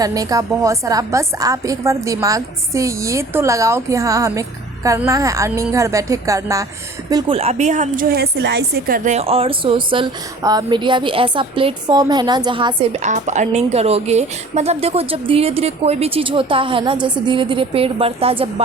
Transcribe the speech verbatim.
करने का बहुत सारा। बस आप एक बार दिमाग से ये तो लगाओ कि हाँ हमें करना है, अर्निंग घर बैठे करना है। बिल्कुल अभी हम जो है सिलाई से कर रहे हैं और सोशल मीडिया भी ऐसा प्लेटफॉर्म है ना जहाँ से आप अर्निंग करोगे। मतलब देखो जब धीरे धीरे कोई भी चीज़ होता है ना, जैसे धीरे धीरे पेड़ बढ़ता है, जब